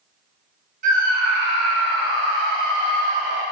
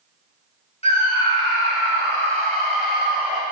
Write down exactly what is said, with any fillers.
(no speech)